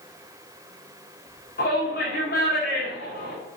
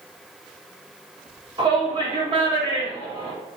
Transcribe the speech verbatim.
Hold the humanity.